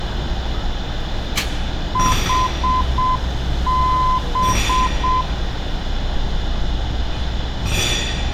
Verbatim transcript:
(no speech)